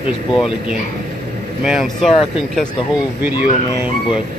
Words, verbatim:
Fish boil again. Man, I'm sorry I couldn't catch the whole video, man, but